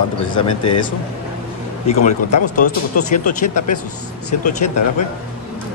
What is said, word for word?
Precisamente eso. Y como le contamos, todo esto costó ciento ochenta pesos. ciento ochenta, ¿verdad? Fue.